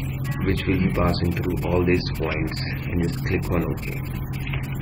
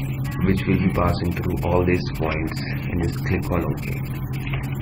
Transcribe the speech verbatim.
which will be passing through all these points, and just click on OK.